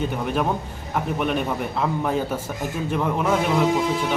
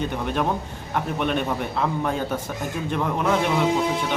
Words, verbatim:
যেতে হবে। যেমন আপনি বলেন এভাবে আম্মা ইয়াতাসা, একজন যেভাবে ওনারা যেভাবে পড়ছেন সেটা